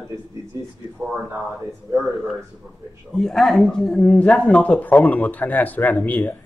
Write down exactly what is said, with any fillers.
this disease before or not is very, very superficial. Yeah, and that's not a problem with twenty-nine strand meat.